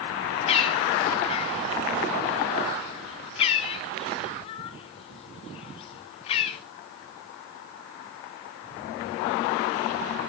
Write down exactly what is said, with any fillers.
(no speech)